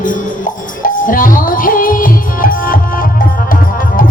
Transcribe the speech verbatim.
Radhe